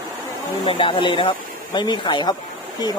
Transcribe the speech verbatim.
นี่แมงดาทะเลนะครับไม่มีไข่ครับพี่